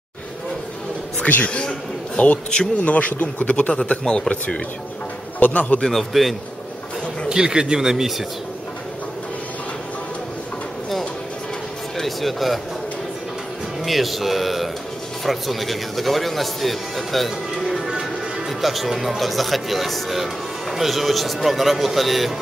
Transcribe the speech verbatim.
Скажіть, а от чому, на вашу думку, депутати так мало працюють? Одна година в день, кілька днів на місяць. Ну, скорее всего, это межфракционные какие-то договоренности. Это не так, что нам так захотелось. Мы же очень справно работали